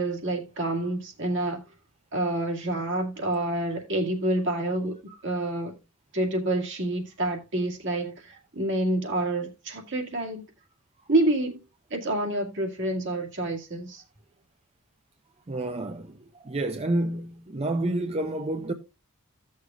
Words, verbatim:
is like comes in a uh, wrapped or edible biodegradable sheets that taste like mint or chocolate like. Maybe it's on your preference or choices. Uh, yes, and now we will come about the